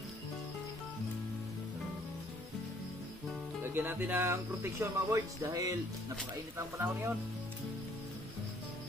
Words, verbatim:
Lagyan natin ng protection mga boys dahil napakainit ang panahon ngayon.